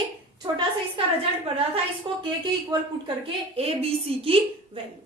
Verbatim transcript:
छोटा सा इसका रिजल्ट बना था, इसको के के इक्वल पुट करके ए बी सी की वैल्यू